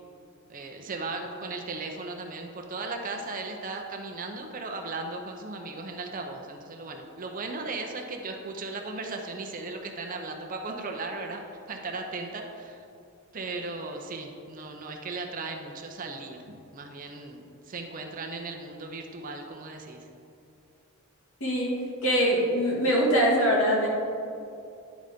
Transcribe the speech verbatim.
Eh, se va con el teléfono también por toda la casa, él está caminando, pero hablando con sus amigos en altavoz. Entonces, lo bueno, lo bueno de eso es que yo escucho la conversación y sé de lo que están hablando para controlar, ¿verdad? Para estar atenta. Pero sí, no, no es que le atrae mucho salir, más bien se encuentran en el mundo virtual, como decís. Sí, que me gusta eso, ¿verdad?